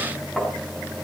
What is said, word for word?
(no speech)